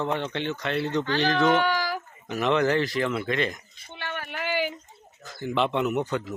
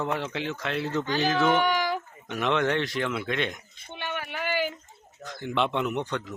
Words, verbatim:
બાતો કરી લીધું, ખાઈ લીધું, પી લીધું અને હવે જઈએ છીએ અમે ઘરે બાપાનું મફતનું.